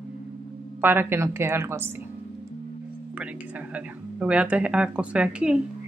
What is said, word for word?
para que nos quede algo así. Esperen que se me salió. Lo voy a, a coser aquí.